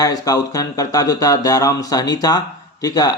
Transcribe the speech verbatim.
इसका उत्खनन करता जो था दयाराम साहनी था। ठीक है,